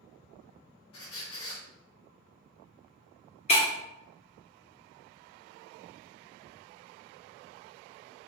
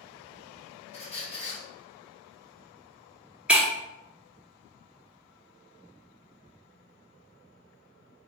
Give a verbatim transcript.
(no speech)